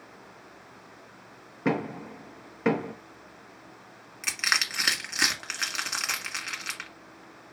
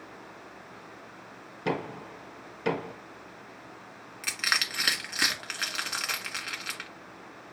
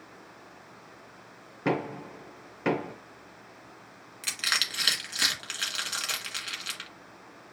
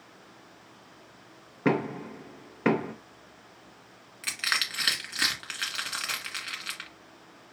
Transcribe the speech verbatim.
(no speech)